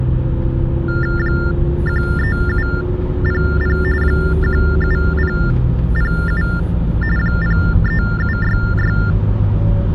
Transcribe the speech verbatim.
(no speech)